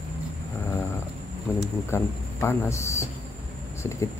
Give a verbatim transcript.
uh, menimbulkan panas sedikit